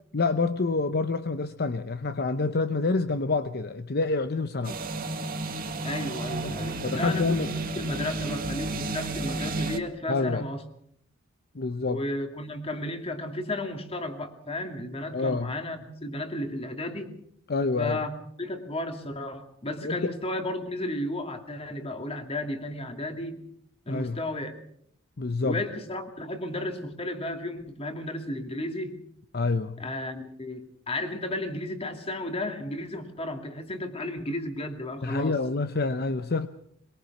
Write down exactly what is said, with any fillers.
لا برضو برضو رحت مدرسه تانية، يعني احنا كان عندنا ثلاث مدارس جنب بعض كده، ابتدائي اعدادي وثانوي. ايوه ايوه، لا فدخلت انا كنت يعني. في المدرسه بقى خليت في نفس المدرسه ديت فيها ايوه ثانوي اصلا. بالظبط. وكنا مكملين فيها، كان في ثانوي مشترك بقى فاهم، البنات كانوا اه معانا نفس البنات اللي في الاعدادي. ايوه ايوه. فحبيت الحوار الصراحه، بس كان انت مستواي برضه نزل يوقع تاني بقى، اولى اعدادي تاني اعدادي ايوه المستوى وقع. وبقيت بالظبط. الصراحه كنت بحب مدرس مختلف بقى فيهم، كنت بحب مدرس الانجليزي. ايوه يعني عارف انت بقى الانجليزي بتاع الثانوي ده انجليزي محترم كده، تحس انت بتتعلم انجليزي بجد بقى دي حقيقه خلاص. والله فعلا، ايوه صح.